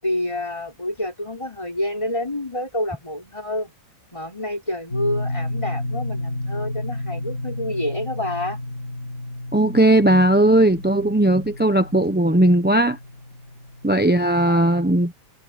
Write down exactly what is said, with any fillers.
Vì à, bữa giờ tôi không có thời gian để đến với câu lạc bộ thơ, mà hôm nay trời mưa ảm đạm quá, mình làm thơ cho nó hài hước, nó vui vẻ các bà. Ok bà ơi, tôi cũng nhớ cái câu lạc bộ của bọn mình quá. Vậy à,